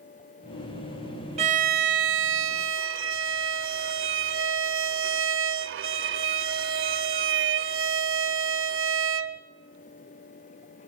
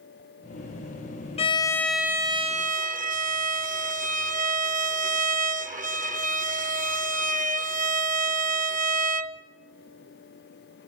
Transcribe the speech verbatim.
(no speech)